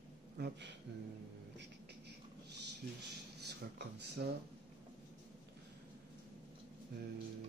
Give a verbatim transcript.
Hop, euh, ce sera comme ça. Euh,